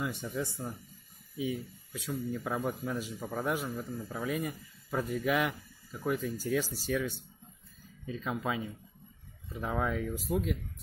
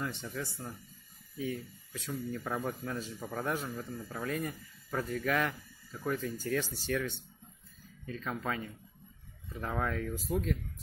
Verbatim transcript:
Ну и, соответственно, и почему бы не поработать менеджером по продажам в этом направлении, продвигая какой-то интересный сервис или компанию, продавая ее услуги.